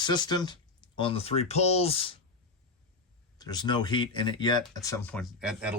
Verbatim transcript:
consistent on the three pulls. There's no heat in it yet. At some point, at, at